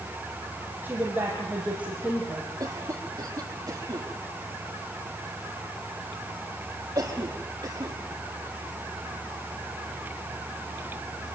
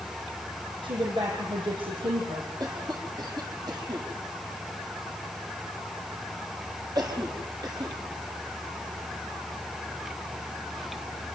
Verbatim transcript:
to the back of a Dixie pinto.